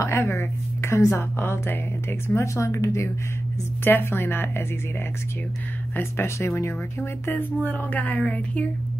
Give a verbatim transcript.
However, it comes off all day. It takes much longer to do. It's definitely not as easy to execute, especially when you're working with this little guy right here.